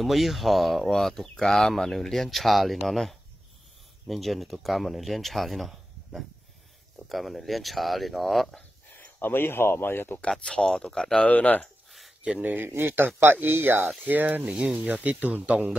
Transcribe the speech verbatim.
mỗi họ và tụ cá mà nó liên trà lên nó nè nên giờ tụ cá mà nó liên trà lên nó nè tụ cá mà nó liên trà lên nó ở mấy họ mà tụ cá chò tụ cá đơ nè chỉ này đi tập ba ý à thế này giờ tí tuần tông